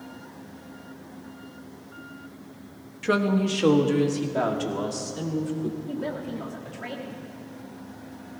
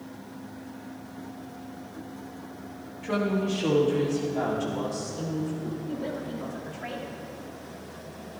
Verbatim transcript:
Shrugging his shoulders, he bowed to us and moved quickly. We will be also betrayed.